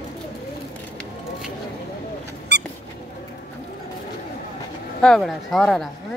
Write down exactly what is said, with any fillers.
बड़ा सारा